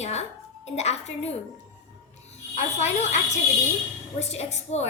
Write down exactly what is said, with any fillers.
in the afternoon. Our final activity was to explore